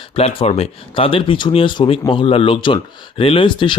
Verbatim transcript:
প্ল্যাটফর্মে। তাদের পিছু নিয়ে শ্রমিক মহল্লার লোকজন রেলওয়ে স্টেশন